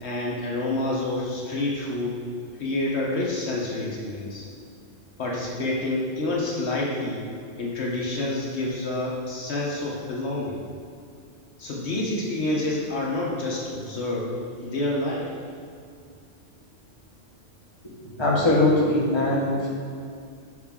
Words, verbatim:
and aromas of street food create a rich sensory experience. Participating even slightly in traditions gives a sense of belonging. So these experiences are not just observed, they are lived. Absolutely. And